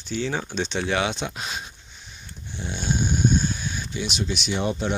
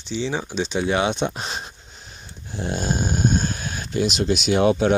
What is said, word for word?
dettagliata, eh, penso che sia opera